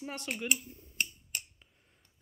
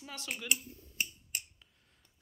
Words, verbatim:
not so good.